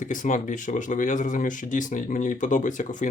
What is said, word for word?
таки смак більше важливий. Я зрозумів, що дійсно мені подобається кофеїн